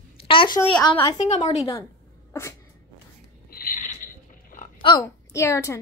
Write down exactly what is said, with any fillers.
Actually, um, I think I'm already done. Oh, yeah, our turn.